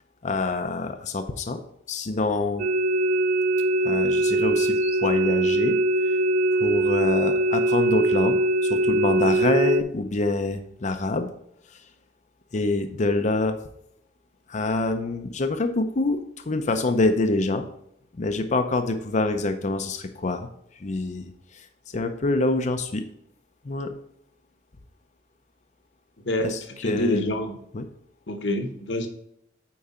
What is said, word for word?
à cent pour cent. Sinon, euh, je dirais aussi voyager pour euh, apprendre d'autres langues, surtout le mandarin ou bien l'arabe. Et de là, euh, j'aimerais beaucoup trouver une façon d'aider les gens, mais j'ai pas encore découvert exactement ce serait quoi. Puis, c'est un peu là où j'en suis. Ouais. Ben, Est-ce aider les que... gens. Oui? Ok. Vas-y.